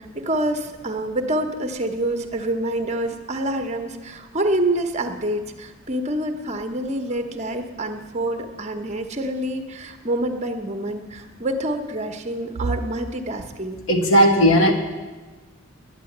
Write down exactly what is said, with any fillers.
Because uh, without uh, schedules, uh, reminders, alarms, or endless updates, people would finally let life unfold unnaturally, moment by moment, without rushing or multitasking. Exactly, and I,